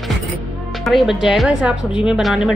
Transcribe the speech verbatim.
ये बच जाएगा, इसे आप सब्जी में बनाने में